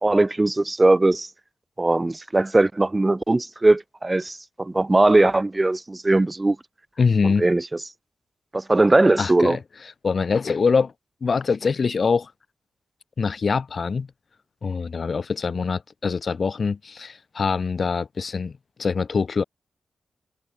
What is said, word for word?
All-Inclusive Service und gleichzeitig noch ein Rundstrip, heißt von Bob Marley haben wir das Museum besucht und Mhm. ähnliches. Was war denn dein letzter Ach, Urlaub? geil. Boah, mein letzter Urlaub war tatsächlich auch nach Japan. Und da waren wir auch für zwei Monate, also zwei Wochen, haben da ein bisschen, sag ich mal, Tokio